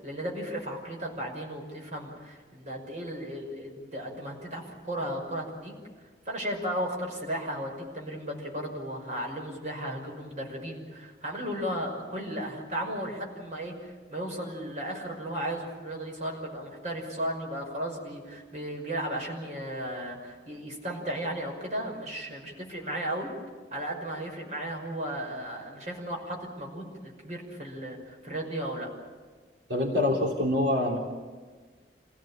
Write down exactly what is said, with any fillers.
لان ده بيفرق في عقليتك بعدين، وبتفهم ان قد ايه ال- ال- ال- قد ما هتتعب في الكوره الكوره هتديك. فانا شايف بقى هو اختار سباحه، هوديك تمرين بدري برضه، وهعلمه سباحه، هجيب له مدربين، هعمل له اللي هو كل هدعمه لحد ما ايه ما يوصل لاخر اللي هو عايزه في الرياضه دي، سواء يبقى محترف، سواء يبقى خلاص بي بي بيلعب عشان ي- ي- يستمتع يعني او كده. مش مش هتفرق معايا قوي على قد ما هيفرق معايا هو انا شايف ان هو حاطط مجهود كبير في ال- في الرياضه دي او لا. طب انت لو شفت ان هو